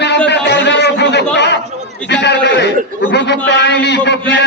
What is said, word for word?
বিচার করে উপযুক্ত আইনি প্রক্রিয়া